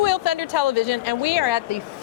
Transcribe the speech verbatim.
Wheel Thunder Television, and we are at the